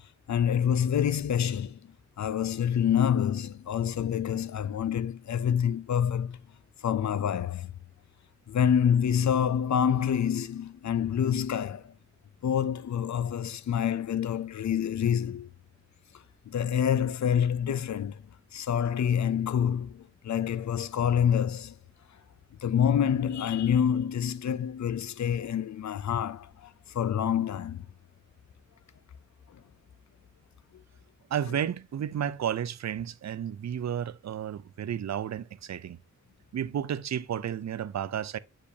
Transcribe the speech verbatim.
and it was very special. I was a little nervous also because I wanted everything perfect for my wife. When we saw palm trees and blue sky, both of us smiled without re- reason. The air felt different, salty and cool, like it was calling us. The moment I knew this trip will stay in my heart for a long time. I went with my college friends and we were uh, very loud and exciting. We booked a cheap hotel near a Baga site